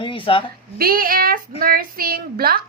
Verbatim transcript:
Ano yung isa? B S Nursing Block